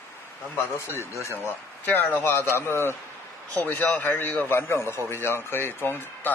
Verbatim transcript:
咱们把它四紧就行了。这样的话，咱们后备箱还是一个完整的后备箱，可以装大。